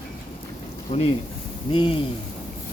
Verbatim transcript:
ตัวนี้นี่